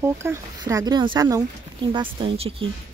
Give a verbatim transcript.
Pouca fragrância? Ah, não. Tem bastante aqui.